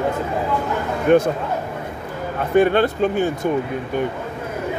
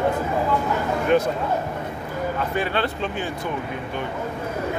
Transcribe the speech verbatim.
That's a, that's a, I feel another club here in Togo,